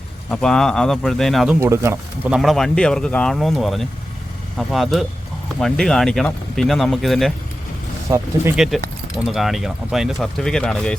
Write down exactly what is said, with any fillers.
അപ്പോൾ ആ അതപ്പോഴത്തേനും അതും കൊടുക്കണം. അപ്പോൾ നമ്മുടെ വണ്ടി അവർക്ക് കാണണമെന്ന് പറഞ്ഞ്, അപ്പോൾ അത് വണ്ടി കാണിക്കണം. പിന്നെ നമുക്കിതിൻ്റെ സർട്ടിഫിക്കറ്റ് ഒന്ന് കാണിക്കണം. അപ്പോൾ അതിൻ്റെ സർട്ടിഫിക്കറ്റാണ് ഗൈസ്